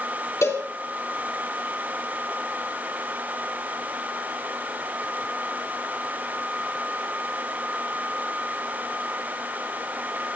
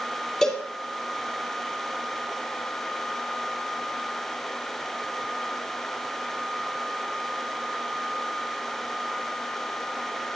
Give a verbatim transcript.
(no speech)